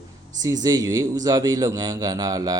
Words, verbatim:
စီစစ်၍ဦးစားပေးလုပ်ငန်းကဏ္ဍအလို